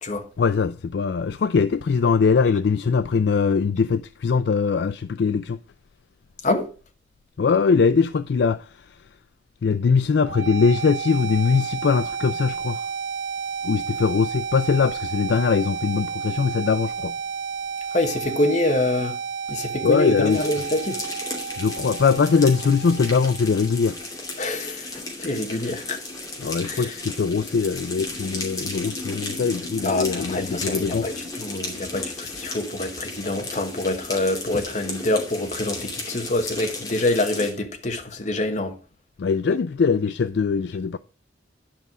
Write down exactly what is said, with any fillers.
tu vois. Ouais, ça, c'est pas. Je crois qu'il a été président D L R, il a démissionné après une, une défaite cuisante à, à je sais plus quelle élection. Ah bon? Ouais, ouais, il a été, je crois qu'il a. Il a démissionné après des législatives ou des municipales, un truc comme ça, je crois. Où il s'était fait rosser. Pas celle-là, parce que c'est les dernières, là, ils ont fait une bonne progression, mais celle d'avant, je crois. Ah, il s'est fait cogner. Euh... Il s'est fait cogner ouais, les dernières législatives. Je crois. Pas, pas celle de la dissolution, celle d'avant, c'est les régulières. Les régulières. Alors là, je crois qu'il s'était fait rosser, il avait pris une, une rousse monumentale et tout. Ah, mais après, il n'a pas du tout, il a pas du tout ce qu'il faut pour être président, enfin pour être, pour être un leader, pour représenter qui que ce soit. C'est vrai que déjà il arrive à être député, je trouve que c'est déjà énorme. Bah, il est déjà député, là, il est chef de, il est chef de parti.